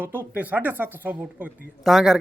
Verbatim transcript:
ਤੋਂ ਉੱਤੇ ਸਾਢੇ ਸੱਤ ਸੌ ਵੋਟ ਭੁਗਤੀ ਹੈ ਤਾਂ ਕਰਕੇ